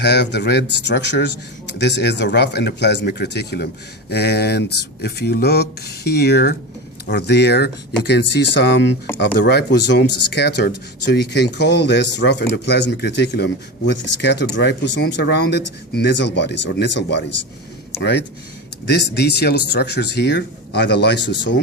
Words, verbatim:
have the red structures. This is the rough endoplasmic reticulum. And if you look here or there, you can see some of the ribosomes scattered. So you can call this rough endoplasmic reticulum with scattered ribosomes around it nasal bodies or nasal bodies, right? This, these yellow structures here are the lysosomes.